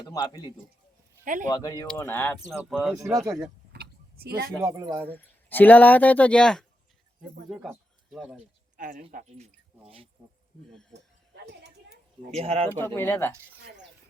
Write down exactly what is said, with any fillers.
તો માપી લીધું પગડીઓ હાથ નો પગ શીલા તો જા શીલા આપણે લાયા શીલા લાયા તો જા એક બીજો કાપ લા ભાઈ આ ને કાપી બે હરાર પર મેલ્યા તા